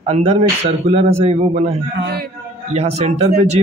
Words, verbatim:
अंदर में एक सर्कुलर ऐसा वो बना है। यहाँ सेंटर पे जिम